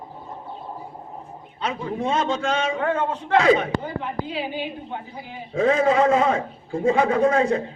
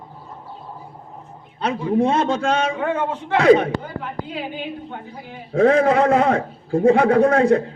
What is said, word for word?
আৰু ধুমুহা বতাৰ এই ৰবচোন দে এই বাদি এনে এইটো বাদি থাকে এই নহয় নহয় ধুমুহা গগন আহিছে